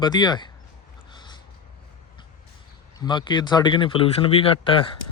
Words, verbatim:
ਵਧੀਆ ਹੈ। ਬਾਕੀ ਸਾਡੇ ਕਨੀ ਪੋਲਿਊਸ਼ਨ ਵੀ ਘੱਟ ਹੈ।